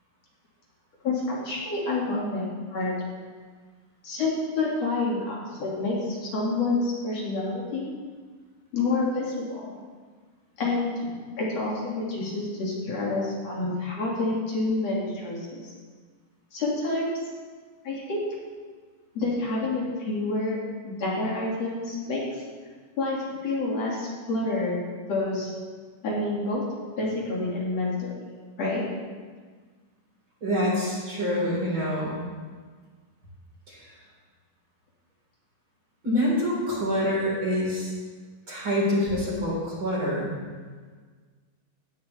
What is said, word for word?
Yes, actually, I love it, but simpler dialogues that makes someone's personality more visible. And it also reduces the stress of having too many choices. Sometimes I think that having a fewer, better items makes life feel less cluttered, both, I mean, both physically and mentally, right? That's true. You know, mental clutter is tied to physical clutter.